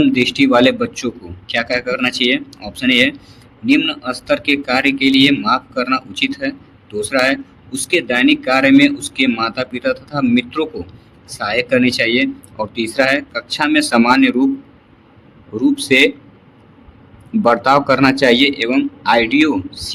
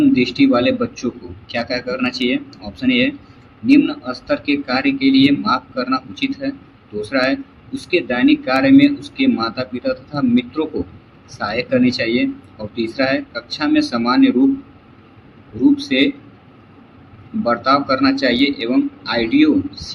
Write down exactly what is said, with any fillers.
दृष्टि वाले बच्चों को क्या क्या करना चाहिए? ऑप्शन ए है निम्न स्तर के कार्य के लिए माफ करना उचित है। दूसरा है उसके दैनिक कार्य में उसके माता पिता तथा मित्रों को सहायता करनी चाहिए। और तीसरा है कक्षा में सामान्य रूप रूप से बर्ताव करना चाहिए एवं आईडीओ